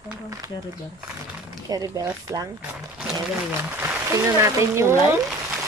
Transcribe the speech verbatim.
Parang cherry bells lang. Cherry bells lang. Ayan. Tingnan natin yung